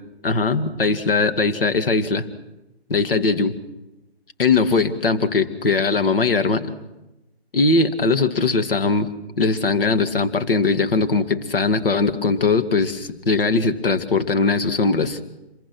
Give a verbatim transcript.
Ajá, la isla, la isla, esa isla, la isla Jeju. Él no fue, tan porque cuidaba a la mamá y la hermana. Y a los otros lo estaban, les estaban ganando, estaban partiendo. Y ya cuando como que estaban acabando con todos, pues llega él y se transporta en una de sus sombras.